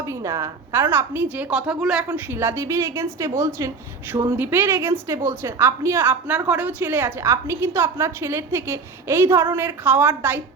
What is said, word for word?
সম্ভবই না, কারণ আপনি যে কথাগুলো এখন শিলাদেবীর এগেনস্টে বলছেন, সন্দীপের এগেনস্টে বলছেন, আপনি আপনার ঘরেও ছেলে আছে, আপনি কিন্তু আপনার ছেলের থেকে এই ধরনের খাওয়ার দায়িত্ব